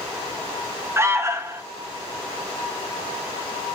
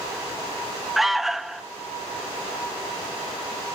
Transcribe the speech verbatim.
(no speech)